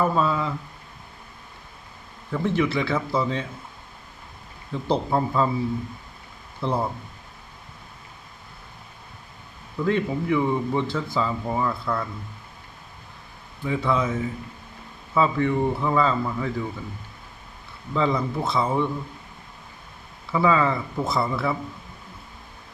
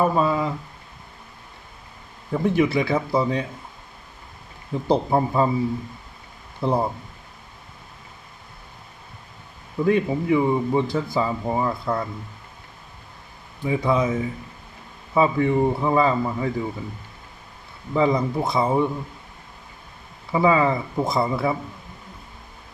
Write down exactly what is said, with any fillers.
เข้ามายังไม่หยุดเลยครับตอนนี้ยังตกพัมๆตลอดตอนนี้ผมอยู่บนชั้นสามของอาคารในถ่ายภาพวิวข้างล่างมาให้ดูกันด้านหลังภูเขาข้างหน้าภูเขานะครับ